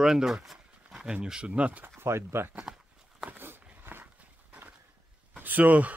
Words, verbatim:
surrender and you should not fight back. So